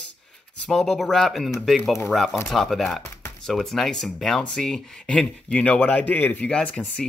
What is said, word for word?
this small bubble wrap and then the big bubble wrap on top of that. So it's nice and bouncy. And you know what I did? If you guys can see